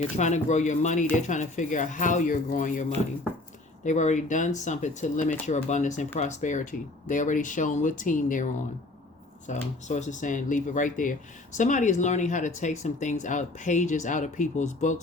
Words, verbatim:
You're trying to grow your money. They're trying to figure out how you're growing your money. They've already done something to limit your abundance and prosperity. They already shown what team they're on. So, source is saying, leave it right there. Somebody is learning how to take some things out, pages out of people's books.